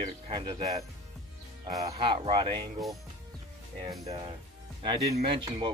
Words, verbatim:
give it kind of that uh, hot rod angle. And, uh, and I didn't mention what